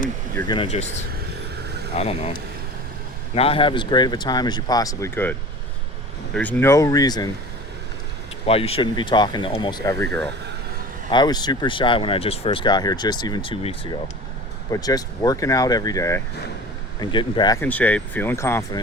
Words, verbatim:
you're gonna just, I don't know, not have as great of a time as you possibly could. There's no reason why you shouldn't be talking to almost every girl. I was super shy when I just first got here, just even two weeks ago. But just working out every day and getting back in shape, feeling confident,